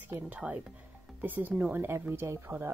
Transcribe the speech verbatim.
skin type. This is not an everyday product.